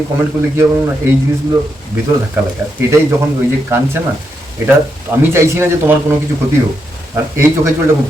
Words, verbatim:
Comment করলে কী হবে না, এই জিনিসগুলো ভেতরে ধাক্কা লাগে। আর এটাই যখন ওই যে কাঁদছে না, এটা আমি চাইছি না যে তোমার কোনো কিছু ক্ষতি হোক, আর এই চোখের জলটা খুব